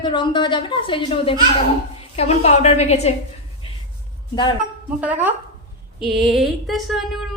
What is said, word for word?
তো রং দেওয়া যাবে না, সেই জন্য দেখুন কেমন কেমন পাউডার মেখেছে। দাঁড়াও মুখটা দেখাও। এই তো সোনুর